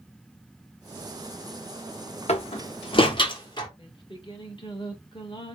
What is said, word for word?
It's beginning to look a lot